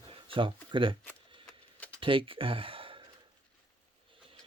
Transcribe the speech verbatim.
So I'm going to take... Uh,